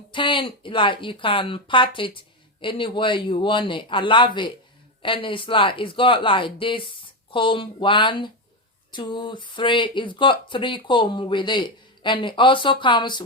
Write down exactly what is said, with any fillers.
ten, like you can pat it anywhere you want it. I love it. And it's like, it's got like this comb, one, two, three. It's got three comb with it. And it also comes